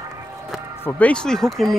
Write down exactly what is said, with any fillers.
for basically hooking me